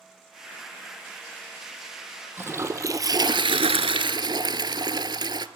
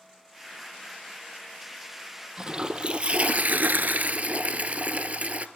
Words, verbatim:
(no speech)